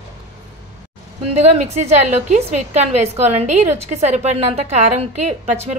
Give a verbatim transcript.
ముందుగా మిక్సీ జార్లోకి sweet corn వేసుకోవాలండి. రుచికి సరిపడినంత కారంకి పచ్చిమిరపకాయలు